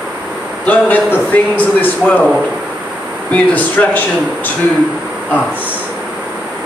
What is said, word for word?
Don't let the things of this world be a distraction to us.